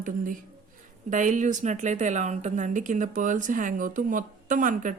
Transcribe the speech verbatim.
ఉంటుంది. డైల్ చూసినట్లయితే ఎలా ఉంటుందండి, కింద పర్ల్స్ హ్యాంగ్ అవుతూ మొత్తం అన్కట్